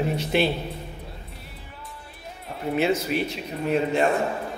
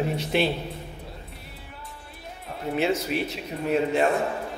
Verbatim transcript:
A gente tem a primeira suíte, aqui o banheiro dela.